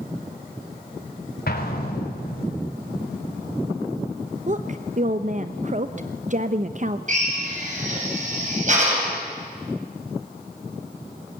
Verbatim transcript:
Look, the old man croaked, jabbing a cow.